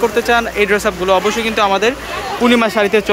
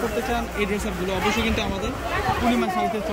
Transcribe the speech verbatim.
করতে চান এই ড্রেস আপগুলো অবশ্যই কিন্তু আমাদের পূর্ণিমা শাড়িতে